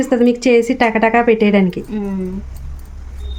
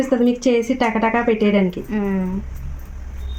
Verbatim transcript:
మీకు చేసి టకటకా పెట్టేయడానికి.